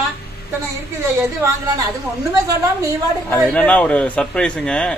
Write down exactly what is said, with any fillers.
இருக்குது எது வாங்கலாம்னு அது ஒண்ணுமே சொல்லாம நீ வாடு. அது என்னன்னா ஒரு சர்ப்ரைஸுங்க.